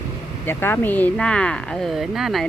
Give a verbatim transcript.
เดี๋ยวก็มีหน้าเออหน้าไหน